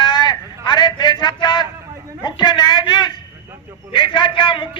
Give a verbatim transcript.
अरे देशाचा मुख्य न्यायाधीश देशाच्या मुख्य